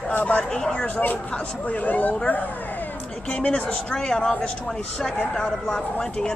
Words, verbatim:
uh, about eight years old, possibly a little older. It came in as a stray on August twenty-second out of Lot twenty.